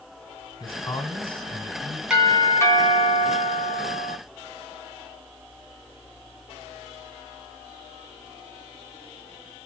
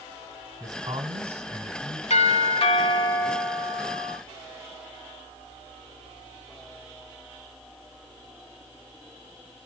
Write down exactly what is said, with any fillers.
The calmness and the peace.